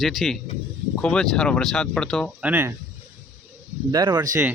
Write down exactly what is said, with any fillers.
જેથી ખૂબ જ સારો વરસાદ પડતો અને દર વર્ષે